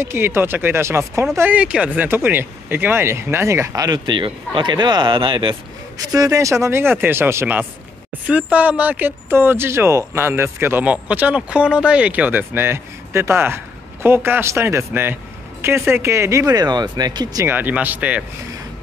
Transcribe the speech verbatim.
駅到着いたします。この大駅はですね、特に駅前に何があるっていうわけではないです。普通電車のみが停車をします。スーパーマーケット事情なんですけども、こちらの河野台駅をですね、出た高架下にですね、京成系リブレのですね、キッチンがありまして、